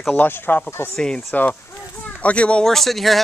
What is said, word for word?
like a lush tropical scene. So, okay, well, we're sitting here